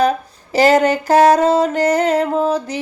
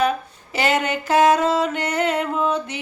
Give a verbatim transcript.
এর কারণে মোদি